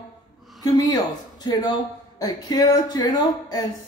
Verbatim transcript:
Camille's channel, and Kayla's channel, and